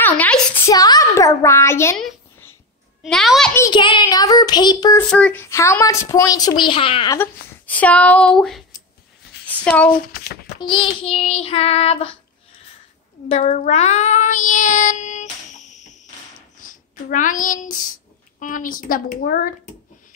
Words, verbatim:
Wow, nice job, Ryan. Now let me get another paper for how much points we have. So, so here we have Brian. Brian's on the board.